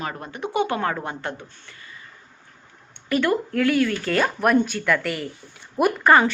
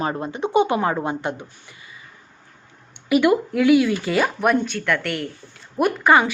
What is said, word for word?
ಮಾಡುವಂಥದ್ದು, ಕೋಪ ಮಾಡುವಂಥದ್ದು. ಇದು ಇಳಿಯುವಿಕೆಯ ವಂಚಿತತೆ. ಉತ್ಕಾಂಕ್ಷ